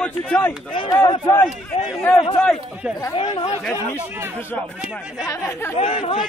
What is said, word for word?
Очень tight! Air tight! Air tight! Okay. Дядь Миша добежал, мы знаем.